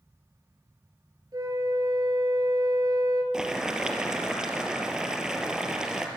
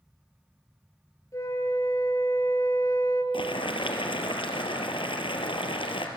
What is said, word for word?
(no speech)